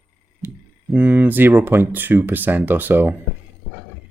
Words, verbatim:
zero point two percent or so.